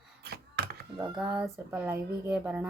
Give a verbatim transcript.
ಇವಾಗ ಸ್ವಲ್ಪ ಲೈವಿಗೆ ಬರೋಣ